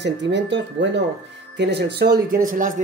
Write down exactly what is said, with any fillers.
sentimientos. Bueno, tienes el sol y tienes el as de